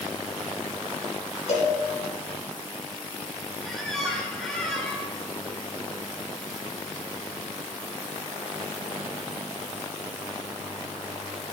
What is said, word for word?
(no speech)